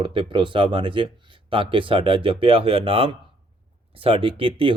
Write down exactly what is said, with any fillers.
ਤੇ ਭਰੋਸਾ ਬਣ ਜੇ, ਤਾਂ ਕਿ ਸਾਡਾ ਜਪਿਆ ਹੋਇਆ ਨਾਮ, ਸਾਡੀ ਕੀਤੀ